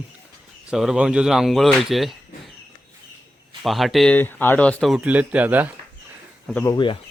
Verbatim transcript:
सौरभाऊंची अजून आंघोळ व्हायचे. पहाटे आठ वाजता उठलेत ते. आता आता बघूया